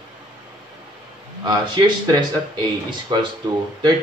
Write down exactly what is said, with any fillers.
uh, shear stress at A is equals to thirty